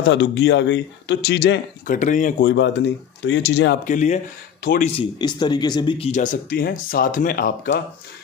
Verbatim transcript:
था दुग्गी आ गई, तो चीज़ें कट रही हैं, कोई बात नहीं। तो ये चीज़ें आपके लिए थोड़ी सी इस तरीके से भी की जा सकती हैं। साथ में आपका